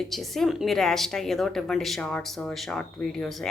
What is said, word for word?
ఇచ్చేసి మీరు hash tag ఏదో ఒకటి ఇవ్వండి, షార్ట్స్ షార్ట్ వీడియోస్